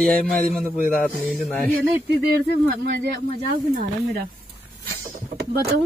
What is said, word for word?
यार मैं मतलब पूरी रात नींद ना है। ये ना इतनी देर से मजाक बना रहा मेरा, बताऊं